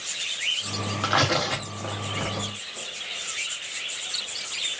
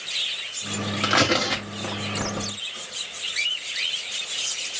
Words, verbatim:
(no speech)